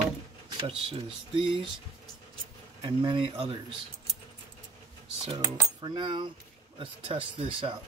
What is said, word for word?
such as these and many others. So for now, let's test this out.